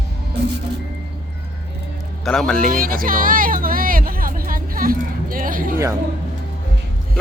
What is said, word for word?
กำลังบรรเลงครับพี่น้องไม่ทำอะไรมาหาประธานค่ะเดี๋ยวอย่าง